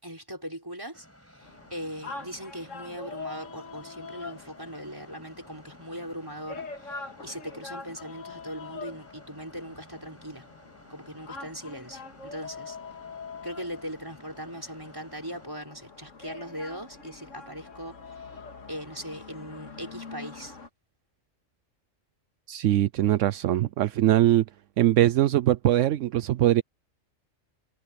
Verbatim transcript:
he visto películas, eh, dicen que es muy abrumador, o, o siempre lo enfocan lo de leer la mente como que es muy abrumador y se te cruzan pensamientos de todo el mundo y, y tu mente nunca está tranquila, como que nunca está en silencio. Entonces, creo que el de teletransportarme, o sea, me encantaría poder, no sé, chasquear los dedos y decir, aparezco, eh, no sé, en X país. Sí, tienes razón. Al final, en vez de un superpoder, incluso podría